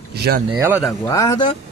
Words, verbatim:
Janela da guarda.